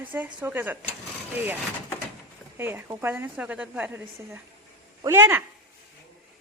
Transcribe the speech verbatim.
আছে চৌকেজত এয়া সেয়া কুকুৰাজনী চৌকেজত ভৰাই থৈ দিছে উলিয়াই না